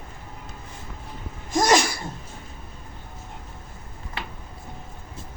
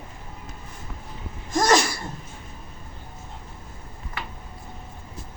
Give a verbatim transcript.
(no speech)